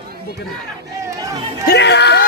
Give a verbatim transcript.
Bukan.